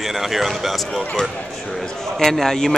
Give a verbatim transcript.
being out here on the basketball court. Sure is. And uh, you